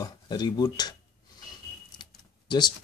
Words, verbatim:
reboot. Just